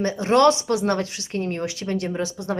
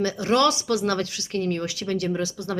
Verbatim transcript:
rozpoznawać wszystkie niemiłości, będziemy rozpoznawać